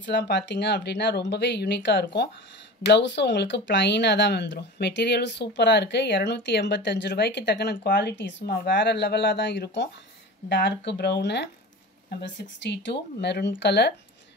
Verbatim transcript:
இதெல்லாம் பாத்தீங்க அப்படினா ரொம்பவே யூனிக்கா இருக்கும். ப்ளவுஸும் உங்களுக்கு ப்ளைனா தான் வந்துரும். மெட்டீரியலும் சூப்பரா இருக்கு. இருநூற்று எண்பத்தைந்து ரூபாய்க்கு தக்கன குவாலிட்டி சும்மா வேற லெவலா தான் இருக்கும். டார்க் பிரவுன் நம்பர் அறுபத்தி இரண்டு மெரூன் கலர்